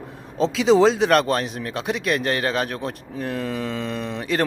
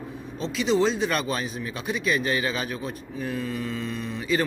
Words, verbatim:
오키드 월드라고 아니습니까? 그렇게 이제 이래가지고 음, 이름